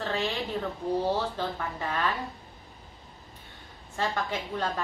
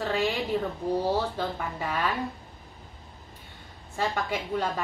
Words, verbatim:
serai direbus daun pandan. Saya pakai gula batu.